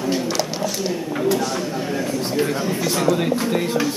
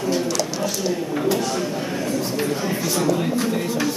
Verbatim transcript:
Physical education.